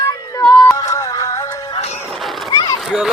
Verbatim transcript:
কি হলো?